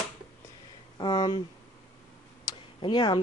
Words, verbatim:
Um, and yeah, I'm